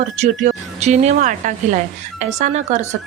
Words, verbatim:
और चींटियों चीनी व आटा खिलाए। ऐसा न कर सके